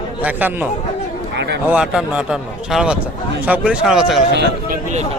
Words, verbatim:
একান্ন ও আটান্ন আটান্ন ষাঁড় বাচ্চা, সবগুলি ষাঁড় বাচ্চা কালেকশন।